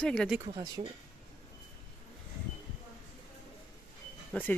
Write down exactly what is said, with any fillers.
Avec la décoration, c'est